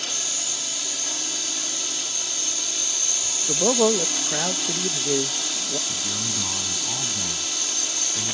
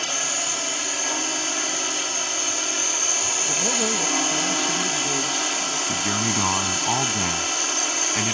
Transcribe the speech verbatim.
So Bobo, let's try to do the J. Yep. Jeremy gone all day.